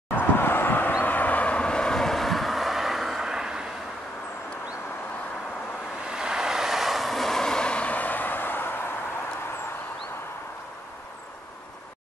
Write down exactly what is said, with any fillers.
(no speech)